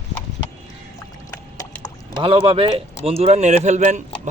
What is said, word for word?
ভালোভাবে বন্ধুরা নেড়ে ফেলবেন।